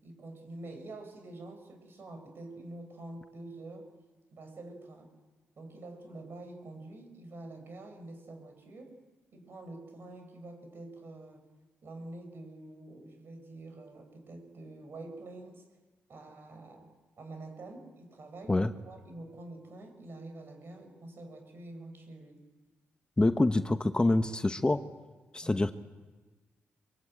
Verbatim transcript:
ils continuent. Mais il y a aussi des gens, ceux qui sont à peut-être une heure trente, deux heures, bah, c'est le train. Donc il a tout là-bas, il conduit, il va à la gare, il laisse sa voiture, il prend le train qui va peut-être euh, l'emmener de, je vais dire, euh, peut-être de White Plains à, à Manhattan. Il travaille, Ouais. une fois, il reprend le train, il arrive à la gare, il prend sa voiture et il rentre chez lui. Ben écoute, dis-toi que quand même c'est ce choix, c'est-à-dire